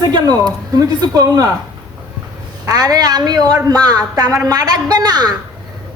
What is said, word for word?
কেন তুমি কিছু কও না? আরে আমি ওর মা, তা আমার মা ডাকবে না?